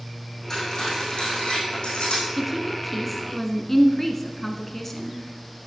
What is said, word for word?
The key piece was an increase of complication.